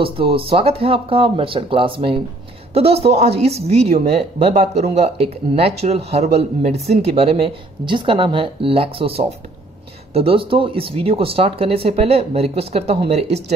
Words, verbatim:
दोस्तों स्वागत है आपका मेडिसिन क्लास में। तो दोस्तों आज इस वीडियो में मैं बात करूंगा एक नेचुरल हर्बल मेडिसिन के बारे में जिसका नाम है लैक्सोसॉफ्ट। तो दोस्तों इस वीडियो को स्टार्ट करने से पहले मैं रिक्वेस्ट करता हूं मेरे इस